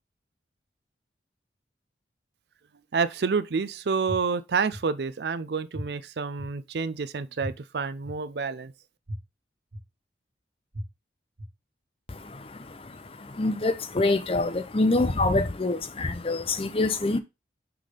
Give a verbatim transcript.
Absolutely. So, thanks for this. I'm going to make some changes and try to find more balance. Mm, that's great. Uh, let me know how it goes. And uh, seriously,